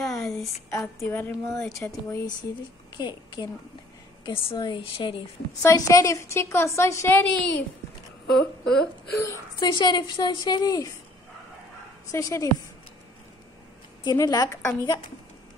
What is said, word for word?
A activar el modo de chat y voy a decir que, que, que soy sheriff. Soy sheriff, chicos, soy sheriff. Uh, uh. Soy sheriff, soy sheriff. Soy sheriff. ¿Tiene lag, amiga?